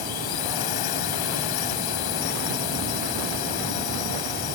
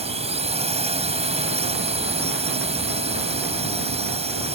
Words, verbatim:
(no speech)